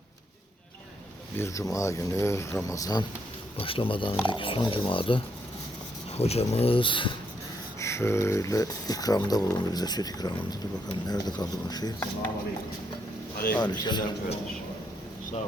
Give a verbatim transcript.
Bir cuma günü Ramazan başlamadan önceki son cumada hocamız şöyle ikramda bulundu bize, süt ikramında. Dur bakalım nerede kaldı bu şey? Aleyküm. Aleyküm selam. Sağ ol.